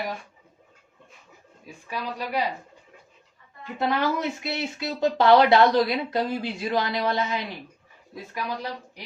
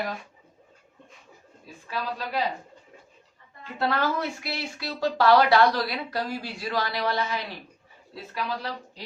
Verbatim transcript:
इसका मतलब क्या है, कितना हूँ इसके इसके ऊपर पावर डाल दोगे ना, कभी भी जीरो आने वाला है नहीं। इसका मतलब